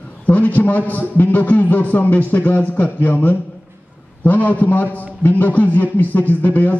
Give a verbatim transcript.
on iki Mart bin dokuz yüz doksan beş'te Gazi katliamı, on altı Mart bin dokuz yüz yetmiş sekiz'de Beyaz